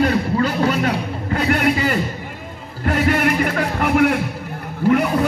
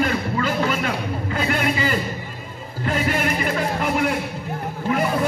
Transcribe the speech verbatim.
Udah komandan, kajian ini, kajian ini kita kabulan, udah.